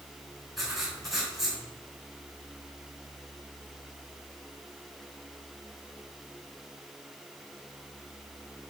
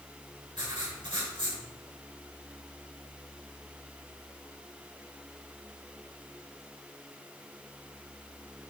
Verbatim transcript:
(no speech)